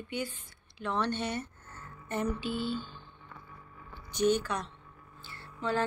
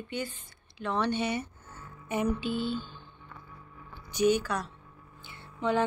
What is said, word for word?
Piece lawn है M T जे का। मौलाना